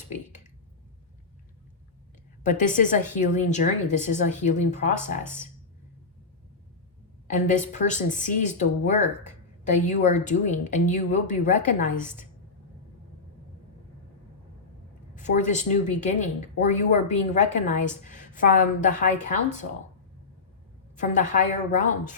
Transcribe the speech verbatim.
speak. But this is a healing journey. This is a healing process. And this person sees the work that you are doing, and you will be recognized for this new beginning, or you are being recognized from the high council, from the higher realms,